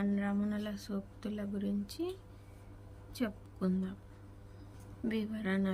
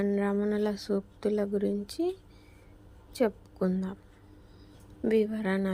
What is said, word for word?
రమణుల సూక్తుల గురించి చెప్పుకుందాం. వివరణ.